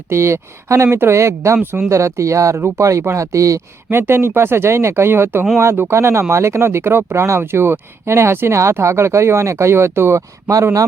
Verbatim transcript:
હતી અને મિત્રો એકદમ સુંદર હતી યાર, રૂપાળી પણ હતી। મેં તેની પાસે જઈને કહ્યું હતું, હું આ દુકાનના માલિકનો દીકરો પ્રણવ છું। એણે હસીને હાથ આગળ કર્યો અને કહ્યું હતું, મારું નામ